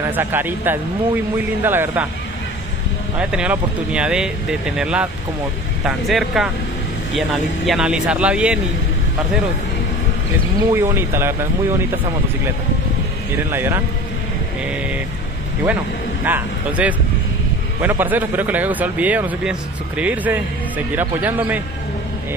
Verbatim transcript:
Esa carita es muy muy linda, la verdad. No había tenido la oportunidad de, de tenerla como tan cerca y, anal y analizarla bien. Y parceros, es muy bonita, la verdad es muy bonita esta motocicleta. Miren la verán. Eh, y bueno, nada, entonces, bueno parceros, espero que les haya gustado el video. No se olviden suscribirse, seguir apoyándome.